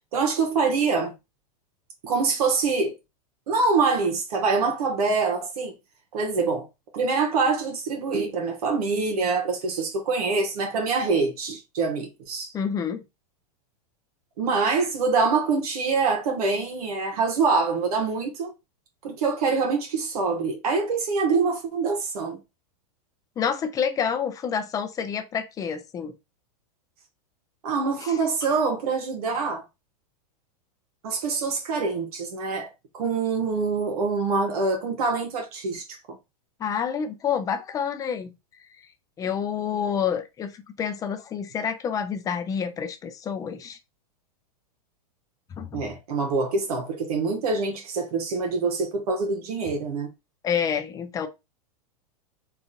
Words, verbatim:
Então acho que eu faria como se fosse, não uma lista, vai, uma tabela, assim, para dizer, bom, a primeira parte eu vou distribuir para minha família, para as pessoas que eu conheço, né, para minha rede de amigos. Uhum. Mas vou dar uma quantia também é, razoável, não vou dar muito, porque eu quero realmente que sobre. Aí eu pensei em abrir uma fundação. Nossa, que legal! Fundação seria para quê, assim? Ah, uma fundação para ajudar as pessoas carentes, né? Com, uma, ah, com talento artístico. Ah, le- pô, bacana, hein? Eu, eu fico pensando assim, será que eu avisaria para as pessoas? É, é uma boa questão, porque tem muita gente que se aproxima de você por causa do dinheiro, né? É, então.